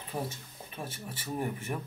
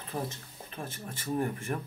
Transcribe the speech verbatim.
Kutu, aç, kutu aç, açılımı yapacağım.